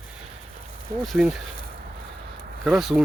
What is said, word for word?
Ось він, красунь.